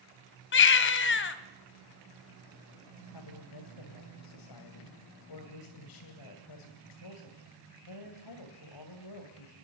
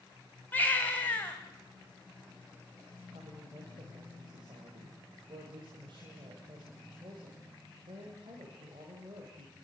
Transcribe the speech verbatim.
Commonly benefiting from society, or at least the machine that presently controls them, and entitled to all the loyalty